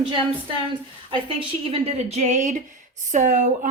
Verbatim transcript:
gemstones. I think she even did a jade. So